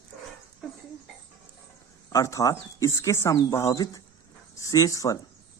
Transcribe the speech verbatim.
अर्थात इसके संभावित शेष फल